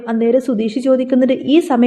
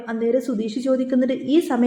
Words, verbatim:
അന്നേരം സുധീഷ് ചോദിക്കുന്നുണ്ട്, ഈ സമയം